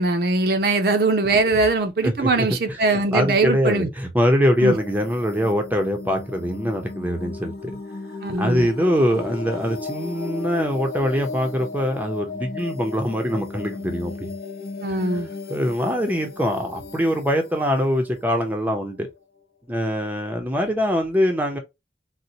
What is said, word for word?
நானு இல்லன்னா ஏதாவது ஒண்ணு வேற ஏதாவது நமக்கு பிடித்தமான விஷயத்த வந்து அது டைவர்ட் பண்ணி கிடையாது. மறுபடியும் அப்படியே ம். அந்த ஜன்னல் வழியா, ஓட்டை வழியா பார்க்கிறது. என்ன நடக்குது அப்படின்னு சொல்லிட்டு. அது ஆ. ஏதோ அந்த அது சின்ன ஓட்டை வழியா பார்க்குறப்ப, அது ஒரு திகில் பங்களா மாரி நம்ம கண்ணுக்கு தெரியும் அப்படி. ஆ. ஒரு மாதிரி இருக்கும். அப்படி ஒரு பயத்தெல்லாம் அனுபவிச்ச காலங்கள்லாம் உண்டு. அ அந்த மாரி தான் வந்து நாங்க